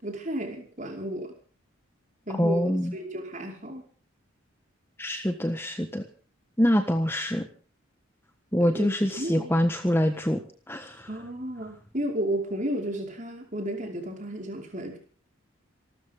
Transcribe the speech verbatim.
不太管我，然后哦，所以就还好。是的，是的，那倒是，我对，我就是喜朋友欢出来住。啊，因为我我朋友就是他，我能感觉到他很想出来住。